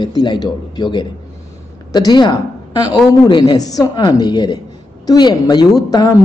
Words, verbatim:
တိလိုက်တော့လို့ပြောခဲ့တယ်တတိယအံ့ဩမှုတွေနဲ့စွန့်အံ့နေခဲ့တယ်သူ့ရဲ့မယိုးသား